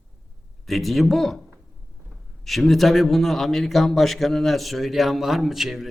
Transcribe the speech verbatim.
Dediği bu. Şimdi tabii bunu Amerikan başkanına söyleyen var mı çevrede?